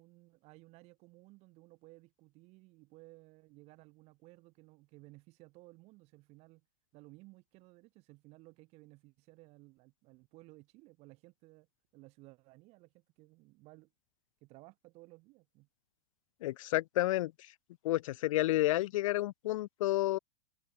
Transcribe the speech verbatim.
un, hay un área común donde uno puede discutir y puede llegar a algún acuerdo que, no, que beneficie a todo el mundo. Si al final da lo mismo izquierda o derecha, si al final lo que hay que beneficiar es al, al, al pueblo de Chile, pues a la gente, a la ciudadanía, a la gente que va, que trabaja todos los días, pues. Exactamente. Pucha, sería lo ideal llegar a un punto